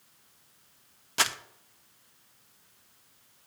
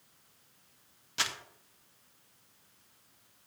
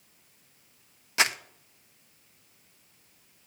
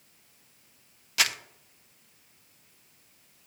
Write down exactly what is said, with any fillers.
(no speech)